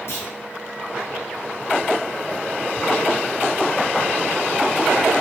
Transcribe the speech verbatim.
(no speech)